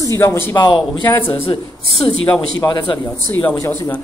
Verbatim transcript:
次级端纹细胞哦，我们现在指的是次级端纹细胞在这里哦，次级端纹细胞是什么？